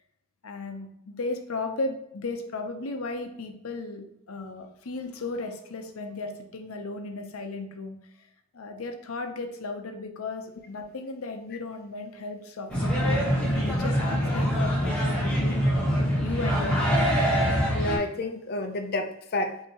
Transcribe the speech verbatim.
And there's probably there's probably why people uh, feel so restless when they are sitting alone in a silent room. Uh, their thought gets louder because nothing in the environment helps soften them. It just feels like a place between you and your mind. Yeah, I think uh, the depth fact